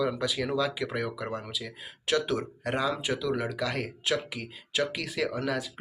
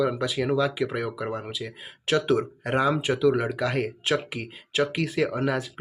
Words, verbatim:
પછી એનું વાક્ય પ્રયોગ કરવાનું છે। ચતુર, રામ ચતુર लड़का है। चक्की, चक्की से अनाज